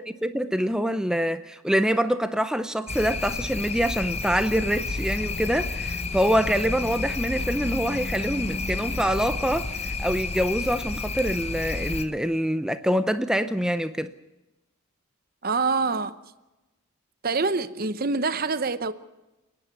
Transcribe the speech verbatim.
دي فكرة اللي هو ال ولإن هي برضه كانت رايحة للشخص ده بتاع السوشيال ميديا عشان تعلّي الreach يعني وكده، فهو غالبًا واضح من الفيلم إن هو هيخلّيهم كإنّهم في علاقة أو يتجوّزوا عشان خاطر ال ال الأكونتات بتاعتهم يعني وكده. آه. تقريبًا الفيلم ده حاجة زي تو